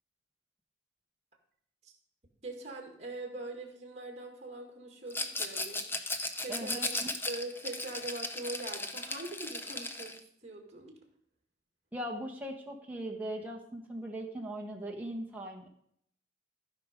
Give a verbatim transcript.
Geçen, eee, böyle filmlerden falan konuşuyorduk ya, hani, Hı tekrar, hı. eee, tekrardan aklıma geldi. Sen hangi filmi konuşmak istiyordun? Ya bu şey çok iyiydi. Justin Timberlake'in oynadığı In Time.